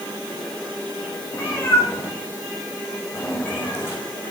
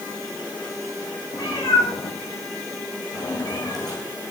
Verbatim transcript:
(no speech)